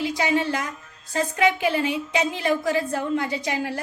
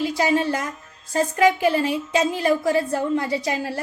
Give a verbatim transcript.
चॅनलला सबस्क्राइब केलं नाही त्यांनी लवकरच जाऊन माझ्या चॅनलला